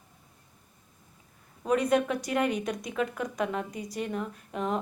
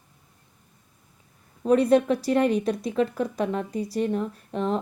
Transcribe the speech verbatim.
वडी जर कच्ची राहिली तर तिखट करताना तिचे न